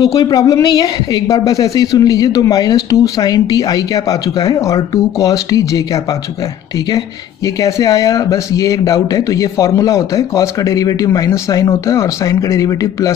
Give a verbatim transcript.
तो कोई प्रॉब्लम नहीं है, एक बार बस ऐसे ही सुन लीजिए। तो minus two sign T I cap आ चुका है और to cos T J cap आ चुका है, ठीक है। ये कैसे आया, बस ये एक डाउट है। तो ये फॉर्मूला होता है, कॉस का डेरिवेटिव माइनस साइन होता है और साइन का डेरिवेटिव प्लस